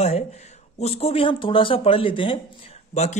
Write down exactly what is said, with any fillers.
है उसको भी हम थोड़ा सा पढ़ लेते हैं। बाकी